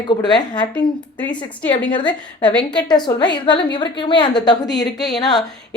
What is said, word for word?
கூப்பிடுவேன். Acting three sixty அப்படிங்கிறது நான் வெங்கட்டை சொல்வேன். இருந்தாலும் இவருக்குமே அந்த தகுதி இருக்குது. ஏன்னா